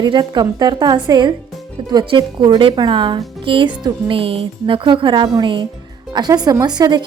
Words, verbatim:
शरीरात कमतरता असेल तर त्वचेत कोरडेपणा, केस तुटणे, नखं खराब होणे अशा समस्या देखील